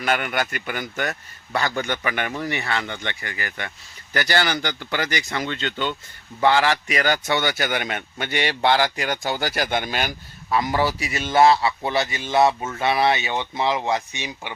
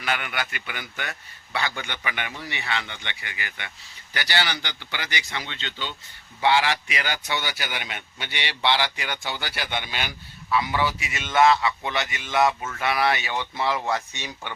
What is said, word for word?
नारायण रात्रीपर्यंत भाग बदलत पडणार म्हणून हा अंदाज लक्षात घ्यायचा. त्याच्यानंतर परत एक सांगू इच्छितो, बारा तेरा चौदाच्या दरम्यान म्हणजे बारा तेरा चौदाच्या दरम्यान अमरावती जिल्हा, अकोला जिल्हा, बुलढाणा, यवतमाळ, वाशिम,